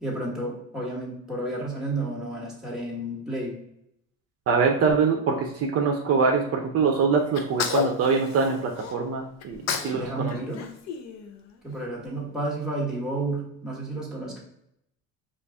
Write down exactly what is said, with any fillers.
y de pronto, obviamente, por obvias razones no, no van a estar en Play. A ver, tal vez, porque sí conozco varios. Por ejemplo, los Outlast los jugué cuando todavía no estaban en plataforma y sí los Déjame conozco. ver, que por acá tengo Pacify, Devour, no sé si los conozco.